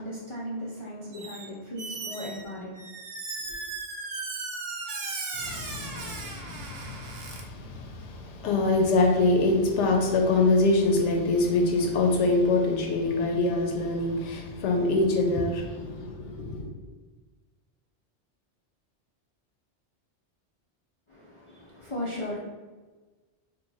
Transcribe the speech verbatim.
Understanding the science behind it feels more empowering. Uh, exactly, it sparks the conversations like this, which is also important, sharing ideas, learning from each other. For sure.